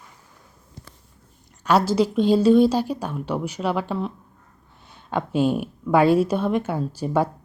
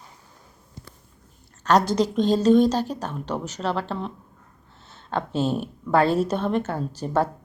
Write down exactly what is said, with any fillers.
আর যদি একটু হেলদি হয়ে থাকে তাহলে তো অবশ্যই রাবারটা আপনি বাড়িয়ে দিতে হবে, কারণ যে